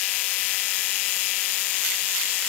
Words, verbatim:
(no speech)